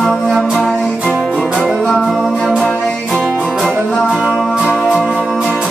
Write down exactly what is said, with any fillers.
I might, oh, rub along, I might, oh, rub along.